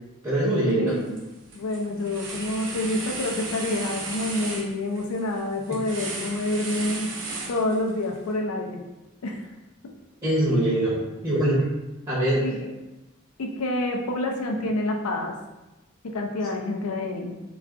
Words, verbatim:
Pero es muy lindo. Bueno, yo como turista creo que estaría como muy emocionada de poder moverme todos los días por el aire. Es muy lindo. Y bueno, a ver, ¿Y, y qué población tiene La Paz? ¿Qué cantidad de gente hay ahí?